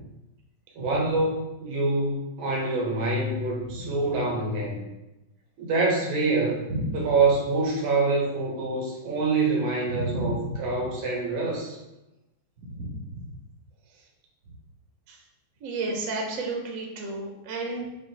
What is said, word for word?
One look, you and your mind would slow down again. That's rare because most travel photos only remind us of crowds and rush. Yes, absolutely true. And